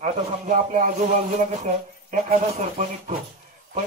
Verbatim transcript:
आता समजा आपल्या आजूबाजूला कसं एखादा सर्प निघतो, पण